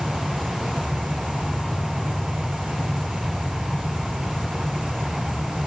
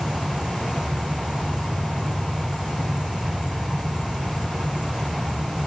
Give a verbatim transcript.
(no speech)